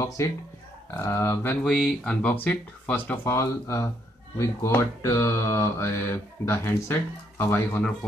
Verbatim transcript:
Unbox it. Uh, when we unbox it, first of all uh, we got uh, uh, the handset Hawaii Honor